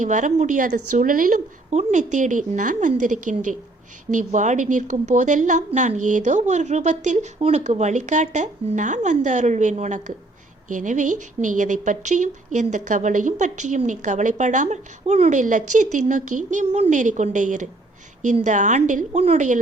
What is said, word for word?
நீ வர முடியாத சூழலிலும் உன்னை தேடி நான் வந்திருக்கின்றேன். நீ வாடி நிற்கும் போதெல்லாம் நான் ஏதோ ஒரு ரூபத்தில் உனக்கு வழிகாட்ட நான் வந்து அருள்வேன் உனக்கு. எனவே நீ எதை பற்றியும் எந்த கவலையும் பற்றியும் நீ கவலைப்படாமல் உன்னுடைய லட்சியத்தை நோக்கி நீ முன்னேறி கொண்டே இரு. இந்த ஆண்டில் உன்னுடைய